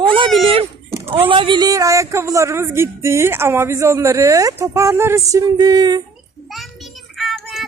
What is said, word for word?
Olabilir. Olabilir. Ayakkabılarımız gitti ama biz onları toparlarız şimdi.